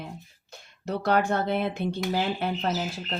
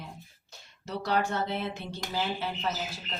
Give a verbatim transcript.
दो कार्ड्स आ गए हैं, थिंकिंग मैन एंड फाइनेंशियल